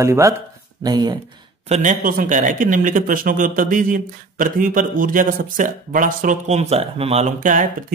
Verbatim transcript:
वाली बात नहीं है। फिर नेक्स्ट क्वेश्चन कह रहा है कि निम्नलिखित प्रश्नों के उत्तर दीजिए। पृथ्वी पर ऊर्जा का सबसे बड़ा स्रोत कौन सा है? हमें मालूम क्या है, पृथ्वी